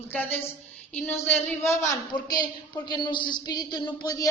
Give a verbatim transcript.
y nos derribaban. ¿Por qué? Porque nuestro espíritu no podía